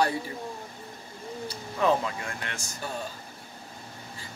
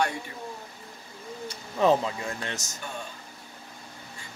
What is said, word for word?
How you do? Oh my goodness. Uh,